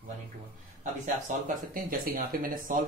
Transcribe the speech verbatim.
One into one. अब इसे आप सॉल्व कर सकते हैं। जैसे यहाँ पे मैंने सॉल्व